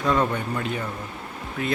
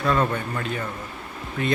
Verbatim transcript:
ચાલો ભાઈ મળીએ હવે.